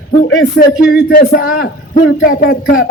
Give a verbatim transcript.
pour insécurité ça, pour le capable